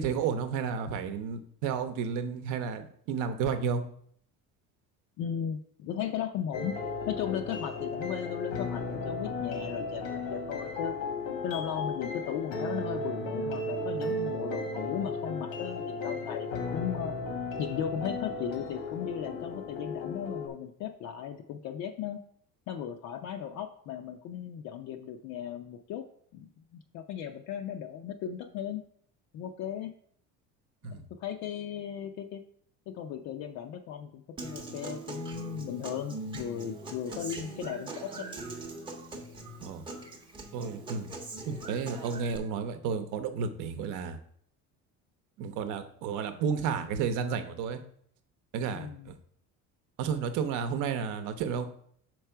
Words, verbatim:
Thế có ổn không hay là phải theo ông tí lên hay là nhìn làm kế hoạch nhiều không? Ừ, tôi thấy cái đó không ổn. Nói chung lên kế hoạch thì chẳng quên tôi lên kế hoạch cho biết nhẹ rồi chạy chạy tội chứ. Cái lâu lâu mình nhìn cái tủ quần áo nó hơi buồn buồn hoặc là có những bộ đồ cũ mà không mặc đó, thì lâu ngày cũng uh, nhìn vô cũng thấy khó chịu, thì cũng như là trong cái thời gian rảnh đó mình ngồi mình xếp lại thì cũng cảm giác nó nó vừa thoải mái đầu óc mà mình cũng dọn dẹp được nhà một chút cho cái nhà mình nó nó đỡ nó tươm tất hơn, cũng ok. Tôi thấy cái cái cái cái công việc thời gian rảnh đó của ông cũng có thể ok, cũng bình thường, vừa vừa có cái này cũng tốt hết. Ồ, tôi đấy ông nghe ông nói vậy tôi có động lực để gọi là gọi là gọi là buông thả cái thời gian rảnh của tôi ấy. Với cả nói thôi nói chung là hôm nay là nói chuyện với ông